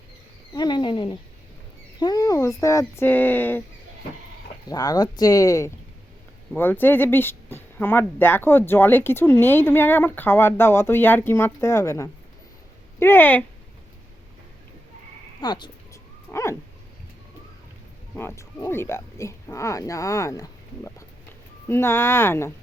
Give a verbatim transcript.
নে নে নে নে হ্যাঁ বুঝতে পারছে, রাগ হচ্ছে, বলছে যে বিষ আমার দেখো জলে কিছু নেই, তুমি আগে আমার খাবার দাও, অত ইয়ার কি মারতে হবে না রে। আচ্ছা আন আচ্ছা ওলি বাবলি আ না না বাবা না না